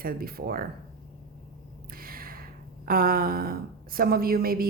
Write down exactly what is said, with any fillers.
said before. Uh, some of you may be